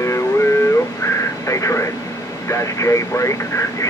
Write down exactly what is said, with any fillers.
Well, hey Trent, that's J Break.